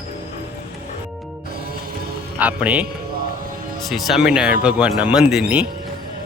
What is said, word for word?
આપણે શ્રી સ્વામિનારાયણ ભગવાનના મંદિરની